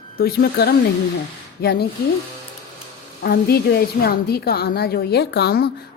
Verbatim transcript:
तो इसमें कर्म नहीं है, यानी कि आंधी जो है, इसमें आंधी का आना जो ये काम